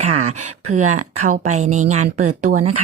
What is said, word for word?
ค่ะเพื่อเข้าไปในงานเปิดตัวนะคะ